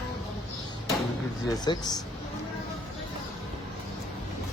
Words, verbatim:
GSX